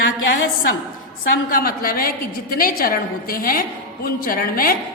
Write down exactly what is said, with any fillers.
यहाँ क्या है? सम। सम का मतलब है कि जितने चरण होते हैं उन चरण में